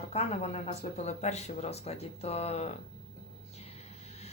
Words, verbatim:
Аркани, вони в нас випали перші в розкладі, то